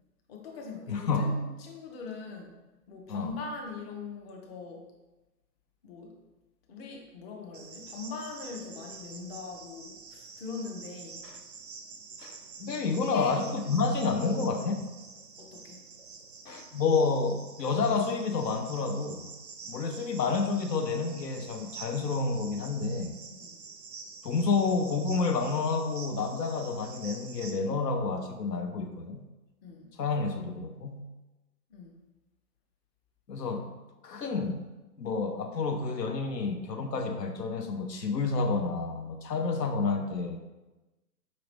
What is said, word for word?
어떻게 생각해? 요즘 친구들은 뭐 어, 반반 이런 걸 더 뭐 우리 뭐라고 말해야 되지? 반반을 더 많이 낸다고 들었는데 근데 이거는 이게 아직도 변하진 않는 것 같아. 어떻게? 뭐, 여자가 수입이 더 많더라도, 원래 수입이 많은 쪽이 더 내는 게 참 자연스러운 거긴 한데, 동서고금을 막론하고 남자가 더 많이 내는 게 매너라고 아직은 알고 있거든. 응, 서양에서도 그렇고. 응, 그래서 큰, 뭐, 앞으로 그 연인이 결혼까지 발전해서 뭐 집을 사거나, 뭐 차를 사거나 할 때,